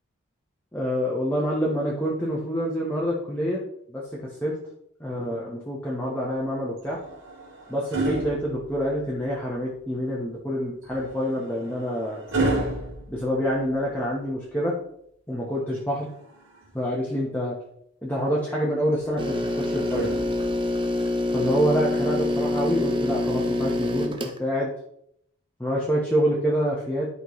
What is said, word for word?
أه والله يا معلم، انا كنت المفروض انزل النهارده الكليه بس كسلت. أه المفروض كان النهارده عليا معمل وبتاع. بس صحيت لقيت الدكتور قالت ان هي حرمتني من الدخول الامتحان الفاينل، لان انا بسبب يعني ان انا كان عندي مشكله وما كنتش بحضر. فقالت لي انت انت ما حضرتش حاجه من اول السنه عشان تخش الفاينل. فاللي هو لا، اتخنقت بصراحه قوي، قلت لا خلاص، ما فيهاش مجهود. كنت قاعد معايا شويه شغل كده، خيال